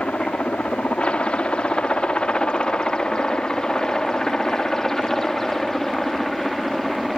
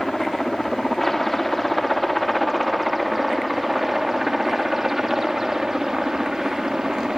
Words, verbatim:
(no speech)